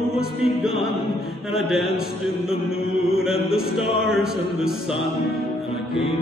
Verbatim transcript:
was begun, and I danced in the moon and the stars and the sun, and I came